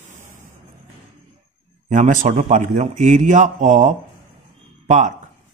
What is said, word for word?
यहां मैं शॉर्ट में पार्क लिख दे रहा हूं, एरिया ऑफ पार्क